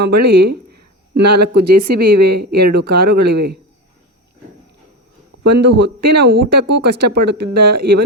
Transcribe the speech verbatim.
ಬಳಿ ನಾಲ್ಕು J C B ಇವೆ, ಎರಡು ಕಾರುಗಳಿವೆ. ಒಂದು ಹೊತ್ತಿನ ಊಟಕ್ಕೂ ಕಷ್ಟಪಡುತ್ತಿದ್ದ ಇವನು